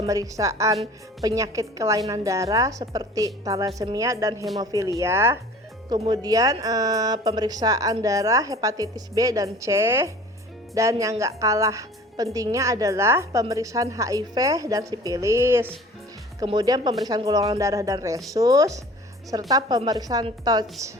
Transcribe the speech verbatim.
pemeriksaan penyakit kelainan darah seperti thalassemia dan hemofilia, kemudian eh, pemeriksaan darah hepatitis B dan C, dan yang gak kalah pentingnya adalah pemeriksaan H I V dan sifilis, kemudian pemeriksaan golongan darah dan resus, serta pemeriksaan T O C